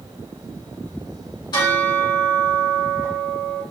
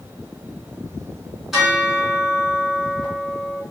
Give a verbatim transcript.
(no speech)